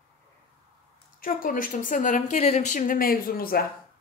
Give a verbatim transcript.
Çok konuştum sanırım. Gelelim şimdi mevzumuza.